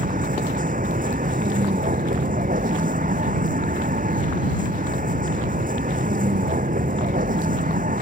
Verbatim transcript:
(no speech)